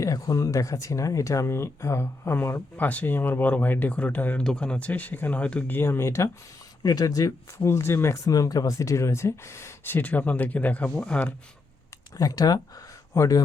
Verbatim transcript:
এখন দেখাচ্ছি না, এটা আমি আমার পাশেই আমার বড় ভাইয়ের ডেকোরেটরের দোকান আছে, সেখানে হয়তো গিয়ে আমি এটা এটার যে ফুল যে ম্যাক্সিমাম ক্যাপাসিটি রয়েছে সেটিও আপনাদেরকে দেখাবো। আর একটা অডিও